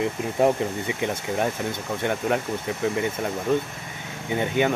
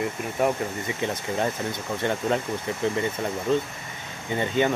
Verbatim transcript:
Espíritu que nos dice que las quebradas están en su cauce natural, como ustedes pueden ver, esta es la Guaruz, energía